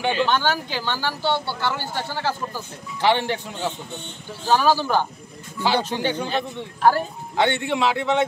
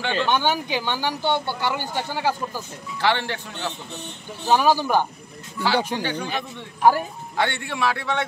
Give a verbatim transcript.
মান্নান কে মান্নান তো কারণ ইনস্ট্রাকশনে কাজ করতেছে কারণ ইনস্ট্রাকশনে কাজ করতেছে জানো না তোমরা আরে আরে এদিকে মাটি বালাই